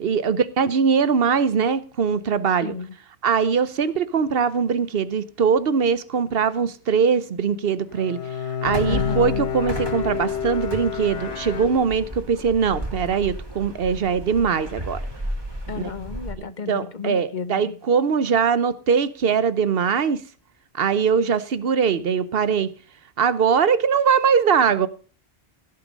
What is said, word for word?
e eu ganhar dinheiro mais, né, com o trabalho. Sim. Aí eu sempre comprava um brinquedo e todo mês comprava uns três brinquedos para ele. Aí foi que eu comecei a comprar bastante brinquedo. Chegou um momento que eu pensei, não, peraí, eu tô com- é, já é demais agora, né? Aham, já tá tendo Então, muito é, brinquedo. daí como já notei que era demais, aí eu já segurei, daí eu parei. Agora é que não vai mais dar, agora